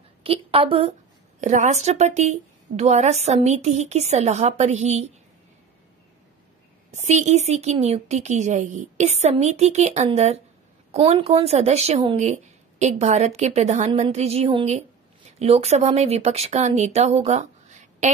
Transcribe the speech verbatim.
कि अब राष्ट्रपति द्वारा समिति की सलाह पर ही सीईसी की नियुक्ति की जाएगी। इस समिति के अंदर कौन कौन सदस्य होंगे? एक भारत के प्रधानमंत्री जी होंगे, लोकसभा में विपक्ष का नेता होगा,